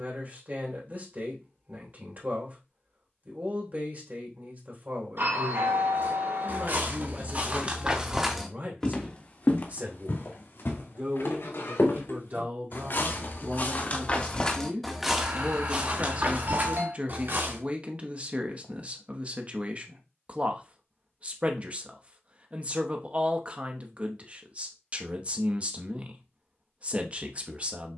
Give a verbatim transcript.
Letters stand at this date, nineteen twelve. The Old Bay State needs the following. Not you as a great man. Right, said Wolf. Go into the paper dull drama, one that confused, Morgan pressing little Jerky to awaken to the seriousness of the situation. Cloth, spread yourself, and serve up all kind of good dishes. Sure it seems to me, said Shakespeare sadly.